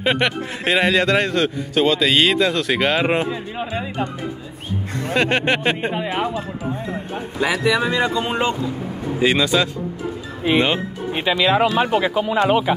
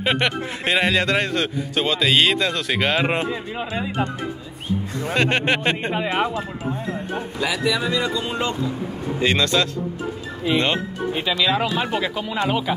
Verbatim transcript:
Mira, él ya trae su, su botellita, su cigarro. Sí, el vino ready también. Una botellita de agua por lo menos, ¿verdad? La gente ya me mira como un loco. ¿Y no estás? Y, ¿no? Y te miraron mal porque es como una loca.